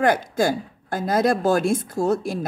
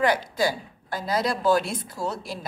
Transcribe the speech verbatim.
Creighton, another boarding school in